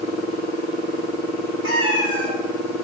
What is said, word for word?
(no speech)